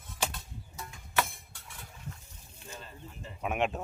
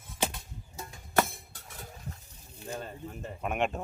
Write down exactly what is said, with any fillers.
பணம் காட்டு